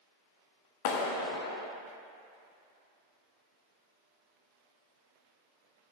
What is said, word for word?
(no speech)